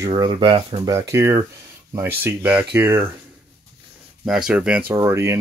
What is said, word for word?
Your other bathroom back here. Nice seat back here. MaxxAir vents are already in